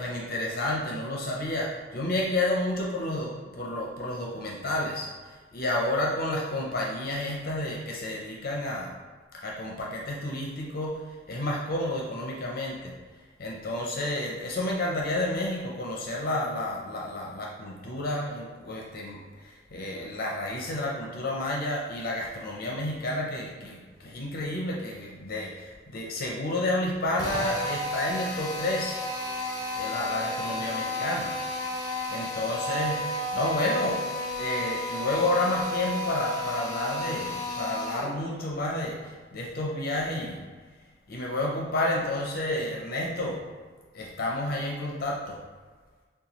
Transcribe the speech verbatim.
Tan interesante, no lo sabía. Yo me he guiado mucho por los, por los, por los documentales y ahora con las compañías estas de, que se dedican a, a con paquetes turísticos es más cómodo económicamente. Entonces, eso me encantaría de México, conocer la, la, la, la, la cultura, este, eh, las raíces de la cultura maya y la gastronomía mexicana que, que, que es increíble, que de, de, seguro de habla hispana está en el top tres. La, la gastronomía mexicana. Entonces, no, bueno, eh, luego habrá más tiempo para, para, hablar de, para hablar mucho más de, de estos viajes y, y me voy a ocupar. Entonces, Ernesto, estamos ahí en contacto.